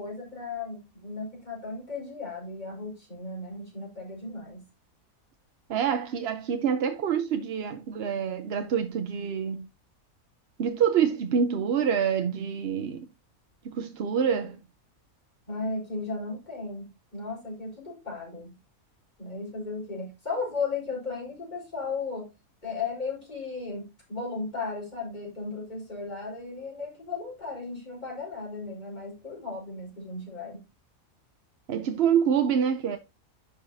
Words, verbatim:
coisa pra não ficar tão entediado e a rotina, né? A rotina pega demais. É, aqui, aqui tem até curso de, é, gratuito de, de tudo isso, de pintura, de, de costura. Ai, aqui já não tem. Nossa, aqui é tudo pago. Mas fazer o quê? Só o vôlei que eu tô indo que o pessoal é é meio que voluntário, sabe? Tem um professor lá, ele é meio que voluntário, a gente não paga nada mesmo, é mais por hobby mesmo que a gente vai. É tipo um clube, né? Que é.